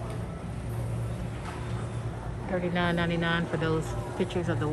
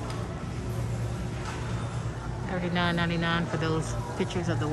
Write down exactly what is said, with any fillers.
thirty-nine ninety-nine for those pictures of the